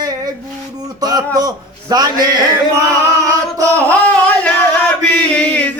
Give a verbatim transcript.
গুরুর তত্ত্ব জানে মত হলে বীজ